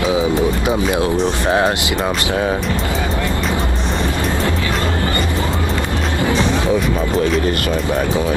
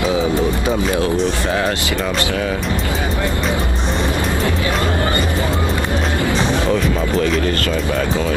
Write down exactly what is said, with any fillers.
a little thumbnail real fast, you know what I'm saying? Hopefully my boy get his joint back going.